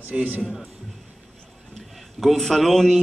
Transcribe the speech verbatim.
Sì, sì. Gonfaloni.